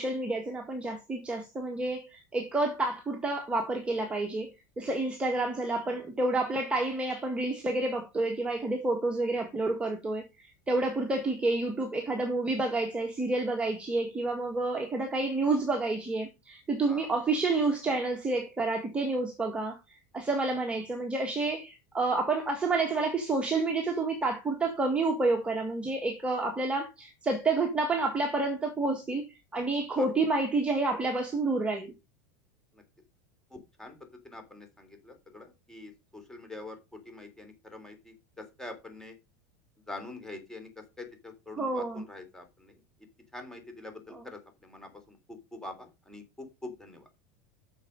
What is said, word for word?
Social मीडियाचा ना आपण जास्तीत जास्त म्हणजे एक अ, तात्पुरता वापर केला पाहिजे. जसं Instagram झालं, आपण तेवढा आपला टाईम आहे, आपण रील्स वगैरे बघतोय किंवा एखादे फोटोज वगैरे अपलोड करतोय, तेवढ्यापुरतं ठीक आहे. YouTube एखादा मूव्ही बघायचा आहे, सीरियल बघायची आहे किंवा मग अ, एखादा काही न्यूज बघायची आहे, तर तुम्ही ऑफिशियल न्यूज चॅनल सिलेक्ट करा, तिथे न्यूज बघा, असं मला म्हणायचं. म्हणजे असे अ, आपण असं म्हणायचं मला, की सोशल मीडियाचा तुम्ही तात्पुरता कमी उपयोग करा. म्हणजे एक अ, आपल्याला सत्य घटना पण आपल्यापर्यंत पोहोचतील आणि खोटी माहिती जी आहे आपल्यापासून दूर राहील. नक्कीच. खूप छान पद्धतीने आपण हे सांगितलं सगळं, की सोशल मीडियावर खोटी माहिती आणि खरं माहिती कसं काय आपण हे जाणून घ्यायची आणि कसं काय त्याच्याकडून हो. वाचून राहायचं आपण नाही. इतकी छान माहिती दिल्याबद्दल हो. खरंच आपल्या मनापासून खूप खूप आभार आणि खूप खूप धन्यवाद.